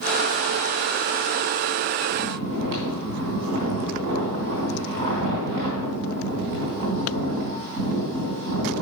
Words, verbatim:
(no speech)